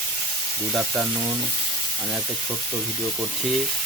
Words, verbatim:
Good afternoon. আমি একটা ছোট্ট ভিডিও করছি